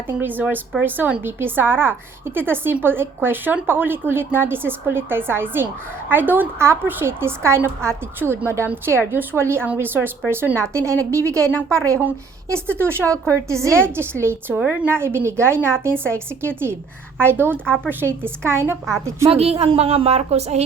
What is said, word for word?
ating resource person, B P Sara. It is a simple question, paulit-ulit na, this is politicizing. I don't appreciate this kind of attitude, Madam Chair. Usually, ang resource person natin ay nagbibigay ng parehong institutional courtesy legislature na ibinigay natin sa executive. I don't appreciate this kind of attitude. Maging ang mga Marcos ay